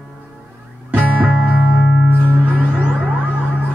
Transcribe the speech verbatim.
(no speech)